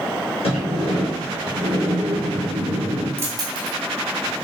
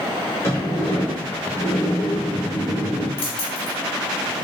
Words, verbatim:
(no speech)